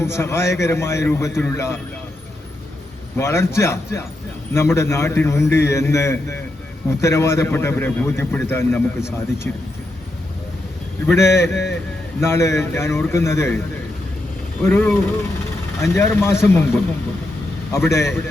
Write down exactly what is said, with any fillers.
സഹായകരമായ രൂപത്തിലുള്ള വളർച്ച നമ്മുടെ നാട്ടിനുണ്ട് എന്ന് ഉത്തരവാദപ്പെട്ടവരെ ബോധ്യപ്പെടുത്താൻ നമുക്ക് സാധിച്ചിരുന്നു. ഇവിടെ നാളെ ഞാൻ ഓർക്കുന്നത് ഒരു അഞ്ചാറ് മാസം മുമ്പ് അവിടെ